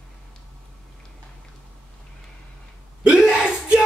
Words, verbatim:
Let's go!